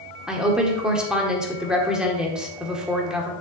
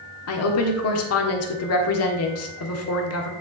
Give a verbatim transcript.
I opened correspondence with the representatives of a foreign government.